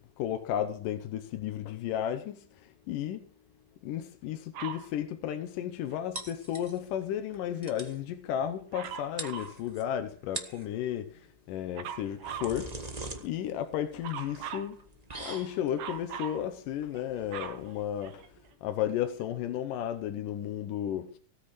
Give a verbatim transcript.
colocados dentro desse livro de viagens e isso tudo feito para incentivar as pessoas a fazerem mais viagens de carro, passarem nesses lugares para comer, é, seja o que for. E a partir disso, a Michelin começou a ser, né, uma avaliação renomada ali no mundo